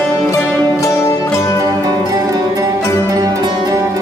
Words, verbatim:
(no speech)